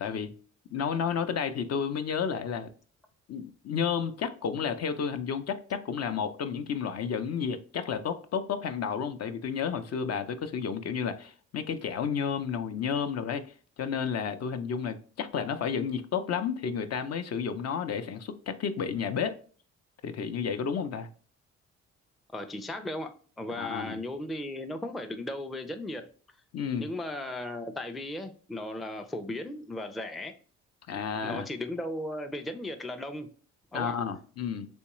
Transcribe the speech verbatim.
Tại vì nói nói nói tới đây thì tôi mới nhớ lại là nhôm chắc cũng là, theo tôi hình dung chắc chắc cũng là một trong những kim loại dẫn nhiệt chắc là tốt tốt tốt hàng đầu đúng không? Tại vì tôi nhớ hồi xưa bà tôi có sử dụng kiểu như là mấy cái chảo nhôm, nồi nhôm rồi đấy, cho nên là tôi hình dung là chắc là nó phải dẫn nhiệt tốt lắm thì người ta mới sử dụng nó để sản xuất các thiết bị nhà bếp. Thì thì như vậy có đúng không ta? Ờ, chính xác đấy không ạ? Và À, nhôm thì nó không phải đứng đầu về dẫn nhiệt, ừ, nhưng mà tại vì ấy, nó là phổ biến và rẻ, nó à, chỉ đứng đầu về dẫn nhiệt là đồng, đúng không ạ? à, ừ.